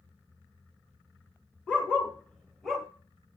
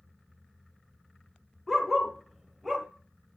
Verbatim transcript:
(no speech)